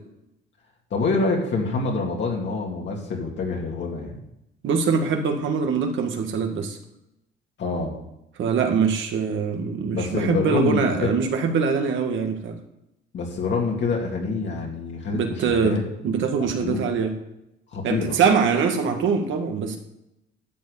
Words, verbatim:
طب وايه رأيك في محمد رمضان ان هو ممثل واتجه للغنى يعني؟ بص انا بحب محمد رمضان كمسلسلات بس. اه. فلا مش مش بس بحب بالرغم من الغنى، مش كده بحب الاغاني قوي يعني بتاعته. بس بالرغم من كده اغانيه يعني خدت بت مشاهدات بتاخد مشاهدات خطيرة. عاليه، يعني خطيرة. بتتسمع، يعني انا سمعتهم طبعا بس